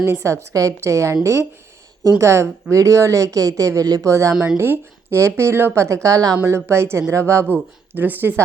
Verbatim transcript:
Subscribe చేయండి. ఇంకా వీడియోలోకి అయితే వెళ్ళిపోదామండి. ఏపీలో పథకాల అమలుపై చంద్రబాబు దృష్టి